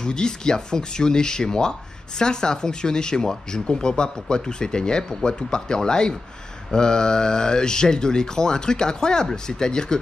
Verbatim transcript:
Je vous dis ce qui a fonctionné chez moi. Ça, ça a fonctionné chez moi. Je ne comprends pas pourquoi tout s'éteignait, pourquoi tout partait en live. Euh, gel de l'écran, un truc incroyable. C'est-à-dire que